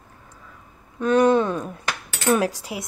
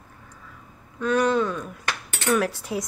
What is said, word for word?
Mmm. Mmm, it's tasty.